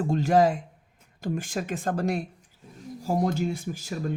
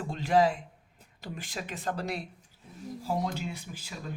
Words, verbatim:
घुल जाए तो मिक्सचर कैसा बने, होमोजीनियस मिक्सचर बने।